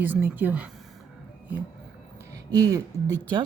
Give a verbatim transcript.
І, і дитячі